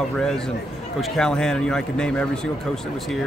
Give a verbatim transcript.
Alvarez and Coach Callahan, and you know I could name every single coach that was here.